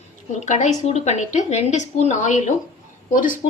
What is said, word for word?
கடாய் சூடு பண்ணிவிட்டு ரெண்டு ஸ்பூன் ஆயிலும் ஒரு ஸ்பூன்